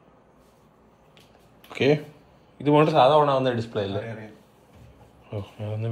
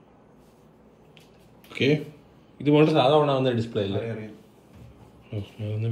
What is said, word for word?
Okay ഇത് കൊണ്ട് സാധാരണ വന്ന ഡിസ്പ്ലേ അല്ലേ?